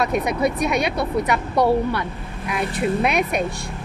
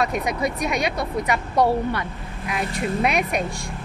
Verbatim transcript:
其實佢只係一個負責報文誒傳 message。